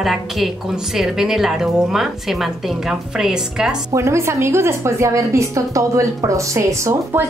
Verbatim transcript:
para que conserven el aroma, se mantengan frescas. Bueno, mis amigos, después de haber visto todo el proceso, pues